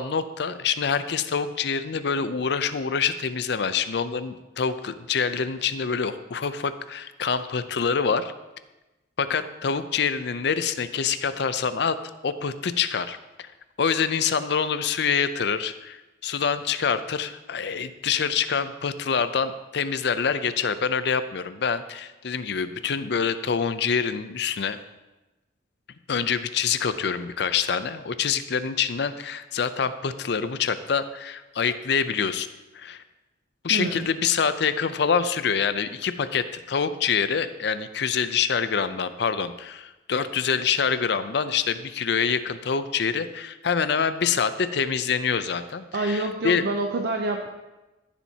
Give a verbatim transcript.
nokta, şimdi herkes tavuk ciğerini böyle uğraşa uğraşa temizlemez. Şimdi onların tavuk ciğerlerinin içinde böyle ufak ufak kan pıhtıları var. Fakat tavuk ciğerinin neresine kesik atarsan at o pıhtı çıkar. O yüzden insanlar onu bir suya yatırır. Sudan çıkartır. Dışarı çıkan pıhtılardan temizlerler geçer. Ben öyle yapmıyorum. Ben dediğim gibi bütün böyle tavuğun ciğerinin üstüne önce bir çizik atıyorum birkaç tane. O çiziklerin içinden zaten pıhtıları bıçakla ayıklayabiliyorsun. Bu şekilde bir saate yakın falan sürüyor. Yani iki paket tavuk ciğeri yani iki yüz ellişer gramdan pardon dört yüz ellişer gramdan işte bir kiloya yakın tavuk ciğeri hemen hemen bir saatte temizleniyor zaten. Ay yok yok, ben o kadar yap